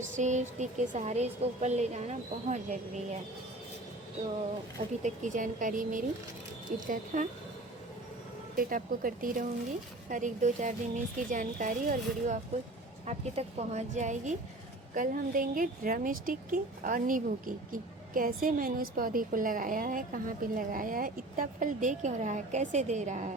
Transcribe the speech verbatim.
Safety के सहारे इसको ऊपर ले जाना बहुत ज़रूरी है। तो अभी तक की जानकारी मेरी इतना था। अपडेट आपको करती रहूँगी, हर एक दो चार दिन में इसकी जानकारी और वीडियो आपको आपके तक पहुंच जाएगी। कल हम देंगे ड्रम स्टिक की और नींबू की कि कैसे मैंने उस पौधे को लगाया है, कहाँ पे लगाया है, इतना फल दे क्यों रहा है, कैसे दे रहा है।